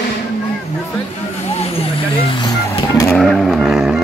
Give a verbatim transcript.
Vous faites ? On va caler.